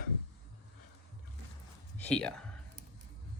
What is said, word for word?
here.